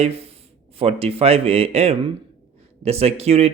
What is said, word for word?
five forty-five a m, the security